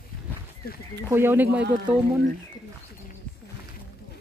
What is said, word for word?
Kuyaw nig may gutomon.